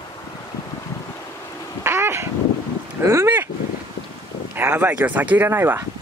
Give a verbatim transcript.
あー、うめえ。やばい、今日酒いらないわ。